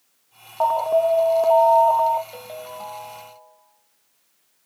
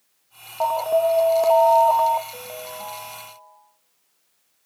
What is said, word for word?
(no speech)